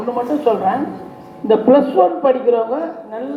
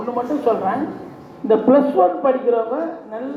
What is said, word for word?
இது மட்டும் சொல்கிறேன், இந்த ப்ளஸ் ஒன் படிக்கிறவங்க நல்ல